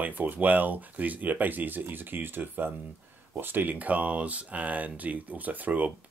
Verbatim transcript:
for as well, because he's you know basically he's, he's accused of um, well stealing cars, and he also threw a